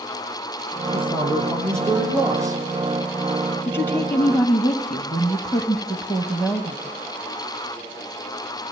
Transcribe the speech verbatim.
Followed from Mister Ross. Did you take anybody with you when you put into the Port of Eldon?